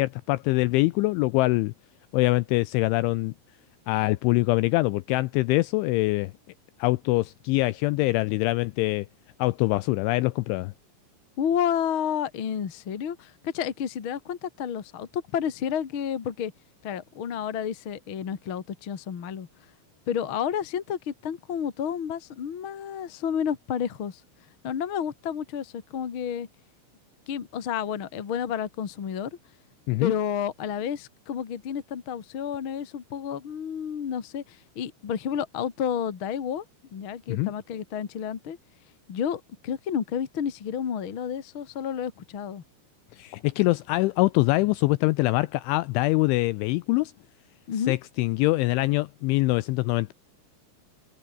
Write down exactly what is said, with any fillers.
ciertas partes del vehículo, lo cual obviamente se ganaron al público americano, porque antes de eso, eh, autos Kia y Hyundai eran literalmente autos basura, nadie los compraba. ¡Wow! ¿En serio? Cacha, es que si te das cuenta, hasta los autos pareciera que... Porque, claro, uno ahora dice, eh, no es que los autos chinos son malos, pero ahora siento que están como todos más, más o menos parejos. No, no me gusta mucho eso, es como que... que o sea, bueno, es bueno para el consumidor, uh-huh. pero a la vez como que tienes tantas opciones, es un poco... Mmm, no sé. Y, por ejemplo, Auto Daiwo, ya que uh-huh. esta marca que estaba en Chile antes... Yo creo que nunca he visto ni siquiera un modelo de eso, solo lo he escuchado. Es que los autos Daiwo, supuestamente la marca Daiwo de vehículos, uh-huh. se extinguió en el año mil novecientos noventa.